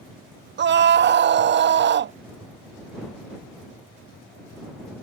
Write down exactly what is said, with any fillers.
(no speech)